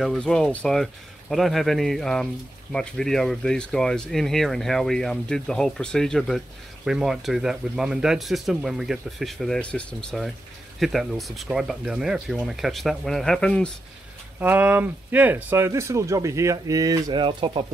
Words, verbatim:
as well, so I don't have any um, much video of these guys in here and how we um, did the whole procedure, but we might do that with Mum and Dad's system when we get the fish for their system. So hit that little subscribe button down there if you want to catch that when it happens. Um, yeah, so this little jobby here is our top-up